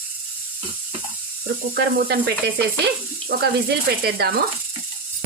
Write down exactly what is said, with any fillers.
ఇప్పుడు కుక్కర్ మూతను పెట్టేసేసి ఒక విజిల్ పెట్టేద్దాము.